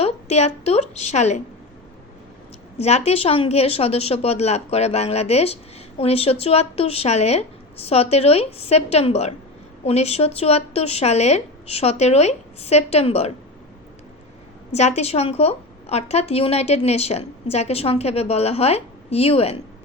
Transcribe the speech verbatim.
তিয়াত্তর সালে। জাতিসংঘের সদস্যপদ লাভ করে বাংলাদেশ উনিশশো চুয়াত্তর সালের সতেরোই সেপ্টেম্বর উনিশশো চুয়াত্তর সালের সতেরোই সেপ্টেম্বর। জাতিসংঘ অর্থাৎ ইউনাইটেড নেশন, যাকে সংক্ষেপে বলা হয় ইউএন।